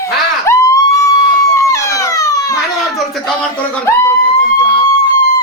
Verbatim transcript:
হ্যাঁ মানো আর জোরছে কামার করে